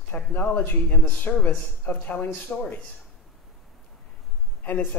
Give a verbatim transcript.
technology in the service of telling stories. And it's